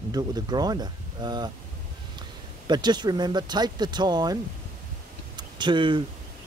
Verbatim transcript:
and do it with a grinder. Uh, but just remember, take the time to